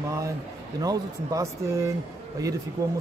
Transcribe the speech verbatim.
Malen, genauso zum Basteln. Bei jeder Figur muss